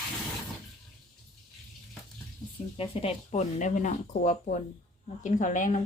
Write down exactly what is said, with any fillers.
สิ่งก็จะได้ป่นได้พี่น้องขัวป่นมากินข้าวแรงน้ำ